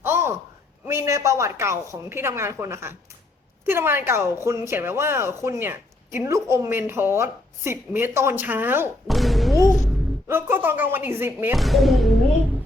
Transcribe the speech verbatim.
อ๋อมีในประวัติเก่าของที่ทำงานคุณนะคะที่ทำงานเก่าคุณเขียนไว้ว่าคุณเนี่ยกินลูกอมเมนทอสสิบเม็ดตอนเช้าโอ้โหแล้วก็ตอนกลางวันอีกสิบเม็ดโอ้โห